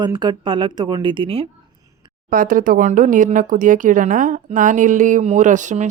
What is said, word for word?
ಒಂದು ಕಟ್ ಪಾಲಕ್ ತೊಗೊಂಡಿದ್ದೀನಿ. ಪಾತ್ರೆ ತೊಗೊಂಡು ನೀರನ್ನ ಕುದಿಯೋಕೆ ಇಡೋಣ. ನಾನಿಲ್ಲಿ ಮೂರು ಹಸಿಮೆಣಸಿನಕಾಯಿ